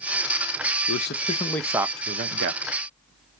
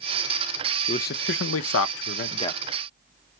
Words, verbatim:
It was sufficiently soft to prevent death.